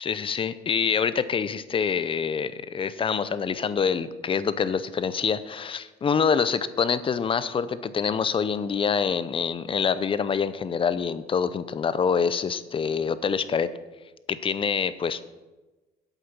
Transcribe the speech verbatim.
Sí, sí, sí. Y ahorita que hiciste, eh, estábamos analizando el qué es lo que los diferencia. Uno de los exponentes más fuertes que tenemos hoy en día en, en, en la Riviera Maya en general y en todo Quintana Roo es este Hotel Xcaret, que tiene pues